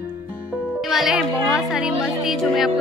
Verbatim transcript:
वाले हैं बहुत सारी मस्ती जो मैं आपको